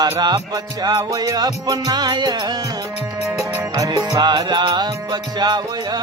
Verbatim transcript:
सारा बचाव अपनाय, अरे सारा बचाव